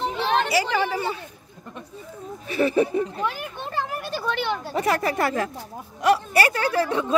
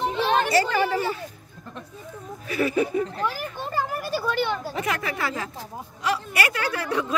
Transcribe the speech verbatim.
এই তো আমাদের ঘড়ির কোট আমার কাছে ঘড়ি ওর কাছে থাক থাক থাক ও এই তো